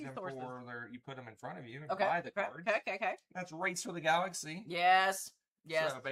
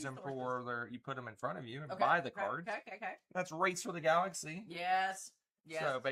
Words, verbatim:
resources. Where you put them in front of you and okay. buy the cards. Okay, okay, okay. That's Race for the Galaxy. Yes, yes. So